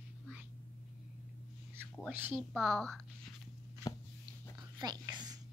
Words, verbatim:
Squishy ball. Thanks.